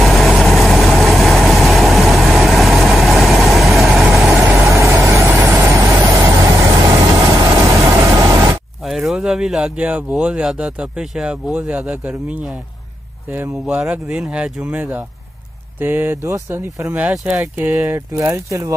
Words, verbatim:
रोज़ा भी लग गया, बहुत ज़्यादा तपिश है, बहुत ज़्यादा गर्मी है ते मुबारक दिन है जुम्मे दा। ते दोस्तां दी फरमाइश है कि ट्वेल्व चलवा